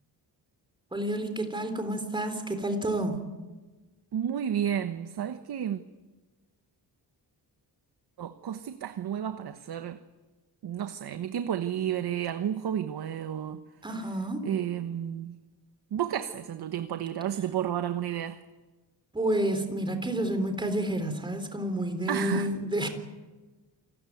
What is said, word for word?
Oli, Oli, ¿qué tal? ¿Cómo estás? ¿Qué tal todo? Muy bien, ¿sabes qué? O Cositas nuevas para hacer, no sé, mi tiempo libre, algún hobby nuevo. Ajá. Eh, ¿Vos qué haces en tu tiempo libre? A ver si te puedo robar alguna idea. Pues mira que yo soy muy callejera, ¿sabes? Como muy de, de,